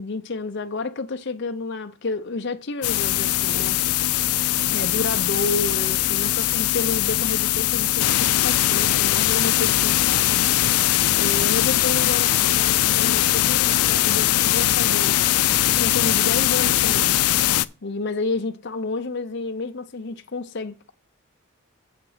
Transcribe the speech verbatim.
vinte anos agora que eu tô chegando na porque eu já tive amizades assim, né, é, duradouras, assim, mas só que pelo decorrer do tempo eu não sei se faz tempo, mas realmente eu sinto, sabe. Eh, mas eu tô agora em torno de dez anos também. E mas aí a gente tá longe, mas e mesmo assim a gente consegue